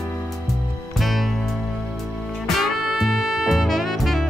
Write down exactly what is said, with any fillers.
(no speech)